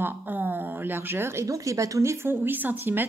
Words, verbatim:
en largeur et donc les bâtonnets font huit centimètres